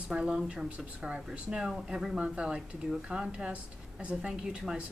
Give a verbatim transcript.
my long-term subscribers know, every month I like to do a contest as a thank you to my